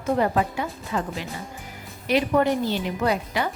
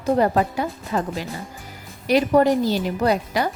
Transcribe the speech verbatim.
তো ব্যাপারটা থাকবে না। এরপরে নিয়ে নেব একটা